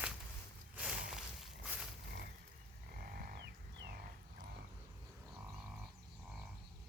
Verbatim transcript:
(no speech)